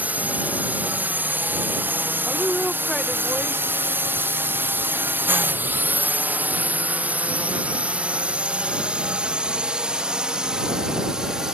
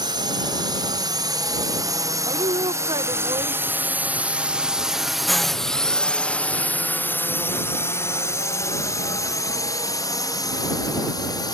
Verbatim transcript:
A little crater boy.